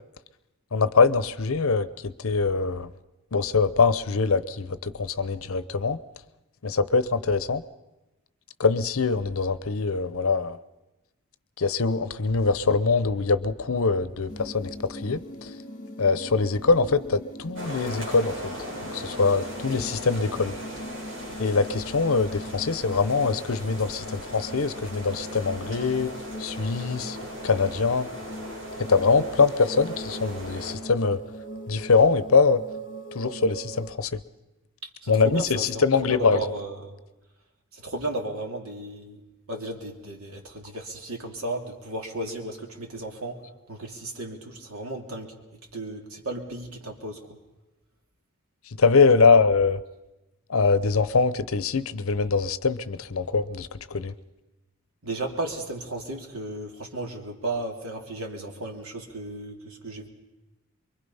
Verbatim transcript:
On a parlé d'un sujet euh, qui était... euh, Bon, c'est pas un sujet là qui va te concerner directement, mais ça peut être intéressant. Comme ici, on est dans un pays euh, voilà, qui est assez entre guillemets ouvert sur le monde, où il y a beaucoup euh, de personnes expatriées. Euh, sur les écoles, en fait, tu as tous les écoles, en fait, que ce soit tous les systèmes d'école. Et la question euh, des Français, c'est vraiment est-ce que je mets dans le système français, est-ce que je mets dans le système anglais, suisse, canadien? Et tu as vraiment plein de personnes qui sont dans des systèmes euh, différents et pas euh, toujours sur les systèmes français. C'est Mon trop ami, bien c'est le ça, c'est système trop anglais, bien par d'avoir exemple. euh, c'est trop bien d'avoir vraiment des bah, déjà des- des- des- d'être diversifié comme ça, de pouvoir choisir où est-ce que tu mets tes enfants, dans quel système et tout, ce serait vraiment dingue. Et que, te- que c'est pas le pays qui t'impose quoi. Si tu avais là euh, euh, des enfants, que tu étais ici, que tu devais le mettre dans un système, tu mettrais dans quoi, de ce que tu connais? Déjà pas le système français parce que franchement je veux pas faire infliger à mes enfants la même chose que, que ce que j'ai